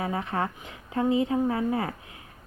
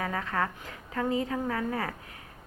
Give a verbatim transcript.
นะคะทั้งนี้ทั้งนั้นน่ะ